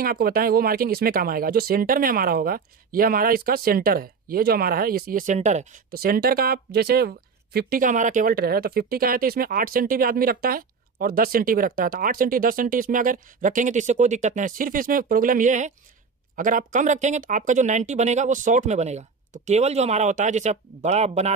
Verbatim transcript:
आपको बताएं वो मार्किंग इसमें काम आएगा। जो सेंटर में हमारा होगा ये हमारा इसका सेंटर है, ये जो हमारा है इस ये सेंटर है। तो सेंटर का आप जैसे फिफ्टी का हमारा केबल ट्रे है तो फिफ्टी का है तो इसमें आठ सेंटी भी आदमी रखता है और दस सेंटी भी रखता है। तो आठ सेंटी दस सेंटी इसमें अगर रखेंगे तो इससे कोई दिक्कत नहीं है। सिर्फ इसमें प्रॉब्लम ये है अगर आप कम रखेंगे तो आपका जो नाइन्टी बनेगा वो शॉर्ट में बनेगा। तो केबल जो हमारा होता है जैसे आप बड़ा बना